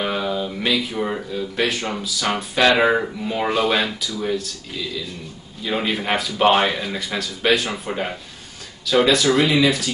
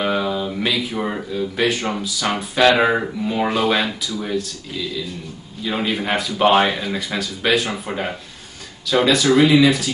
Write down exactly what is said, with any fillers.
uh, make your uh, bass drum sound fatter, more low end to it. In, you don't even have to buy an expensive bass drum for that. So that's a really nifty